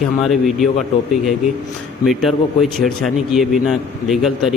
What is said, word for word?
हमारे वीडियो का टॉपिक है कि मीटर को कोई छेड़छाड़ी किए बिना लीगल तरीके